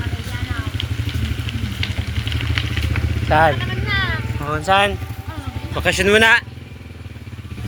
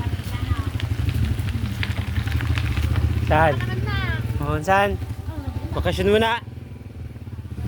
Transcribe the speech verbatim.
Saan? Oh, saan? Bakasyon muna.